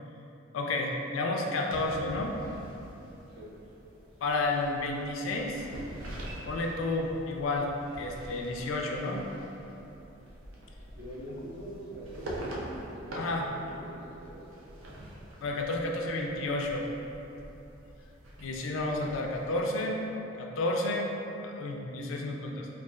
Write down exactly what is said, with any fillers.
Ok, digamos catorce, ¿no? Para el veintiséis, ponle tú igual, este, dieciocho, ¿no? Ajá. Bueno, catorce, catorce, veintiocho. Y si no vamos a saltar catorce, catorce. Uy, y estoy haciendo cuentas.